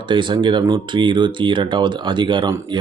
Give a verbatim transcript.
சங்கீதம் நூற்றி இருபத்தி இரண்டாவது அதிகாரம்